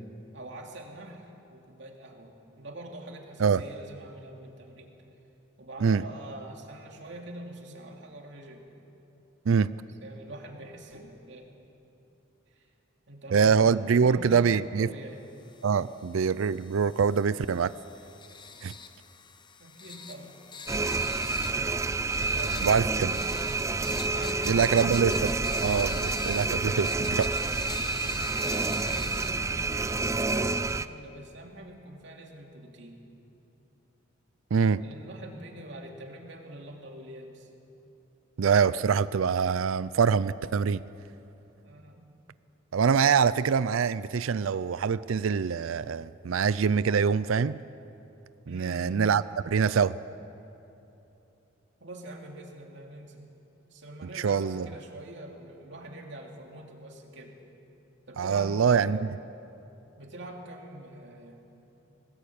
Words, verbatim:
او عسل نحل وكوبايه قهوه. ده برضه حاجات اه. اساسيه لازم اعملها قبل التمرين. امم. وبعدها استنى شويه كده، نص ساعه ولا حاجه اروح الجيم. امم. بس يعني الواحد بيحس ب... انت اصلا هو البري بتاكل ورك ده بي بروتين بي- طبيعي. اه بي- البري ورك اوت ده بيفرق معاك. اكيد طبعا. بعد كده ايه الاكلات بقى اللي بتحبها؟ اه ايه الاكلات اللي بتحبها؟ بس اهم حاجه تكون فيها نسبه بروتين، امم. لان الواحد بيجي بعد التمرين بياكل الاخضر واليابس. ده ايوه بصراحه بتبقى مفرهم من التمرين. آه. طب انا معايا على فكره، معايا انفيتيشن لو حابب تنزل آه، معايا الجيم كده يوم، فاهم؟ ن- نلعب مم. تمرينه سوا. خلاص يا عم، بإذن الله ننزل. بس لما ان نرجع شاء بس كده الله. شوية ال- الواحد يرجع لفورمته بس كده. انت على بتلعب الله يعني. بتلعب كام